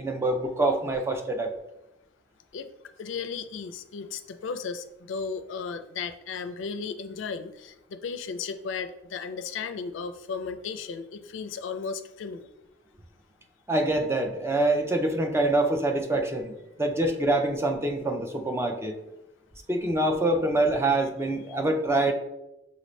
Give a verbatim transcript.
in the bu- book of my first attempt. It really is. It's the process, though, uh, that I'm really enjoying. The patience required, the understanding of fermentation, it feels almost criminal. I get that. Uh, it's a different kind of satisfaction than just grabbing something from the supermarket. Speaking of, uh, Primal has been ever tried